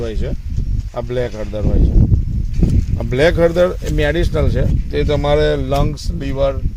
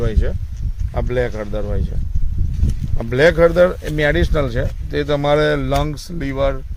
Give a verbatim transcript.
હોય છે. આ બ્લેક હળદર હોય છે. આ બ્લેક હળદર એ મેડિસિનલ છે. તે તમારે લંગ્સ, લીવર